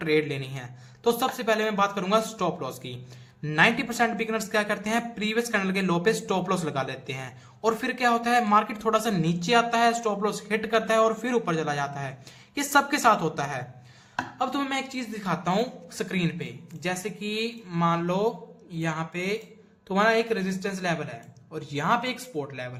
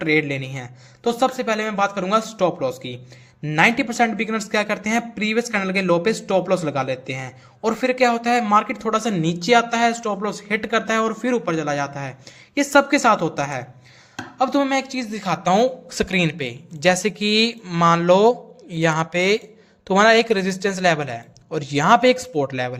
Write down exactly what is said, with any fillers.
Trade लेनी है। तो सबसे पहले मैं बात करूंगा स्टॉप लॉस की। नब्बे परसेंट बिगिनर्स क्या करते हैं, प्रीवियस कैंडल के लो पे स्टॉप लॉस लगा लेते हैं और फिर क्या होता है, मार्केट थोड़ा सा नीचे आता है, स्टॉप लॉस हिट करता है और फिर ऊपर चला जाता है। ये सबके साथ होता है। अब तुम्हें मैं एक चीज दिखाता हूं स्क्रीन पे, जैसे कि मान लो यहाँ पे तुम्हारा एक रेजिस्टेंस लेवल है और यहाँ पे एक सपोर्ट लेवल